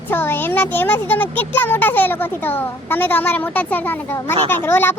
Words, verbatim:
છો એમનાથી એમાંથી તમે કેટલા મોટા છો એ લોકોથી તો તમે તો અમારા મોટા જ સર છો ને તો મને કાંઈક રોલ આપો